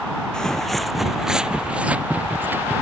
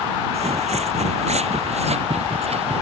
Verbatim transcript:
(no speech)